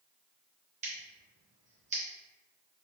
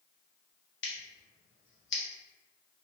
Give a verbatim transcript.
(no speech)